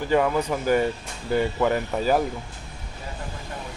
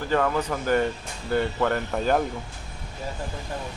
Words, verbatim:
Llevamos son de, de cuarenta y algo.